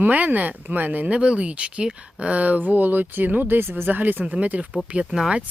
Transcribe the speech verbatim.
В мене, в мене невеличкі е, волоті, ну десь взагалі сантиметрів по п'ятнадцять.